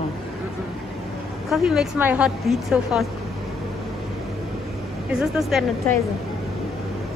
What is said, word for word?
Coffee makes my heart beat so fast. Is this the sanitizer?